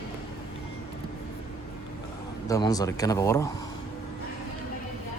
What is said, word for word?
ده منظر الكنبة ورا.